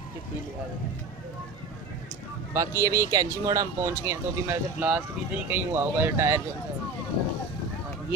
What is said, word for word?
बाकी अभी कैंची मोड़ हम पहुंच गए हैं, तो अभी मैं उसे ब्लास्ट भी थी कहीं हुआ होगा जो टायर जो